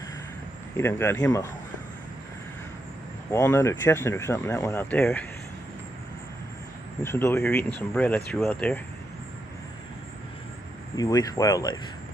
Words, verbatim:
He done got him a walnut or chestnut or something, that one out there. This one's over here eating some bread I threw out there. You waste wildlife.